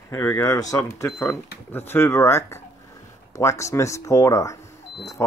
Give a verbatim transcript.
Here we go, something different. The Tuberak Blacksmith's Porter.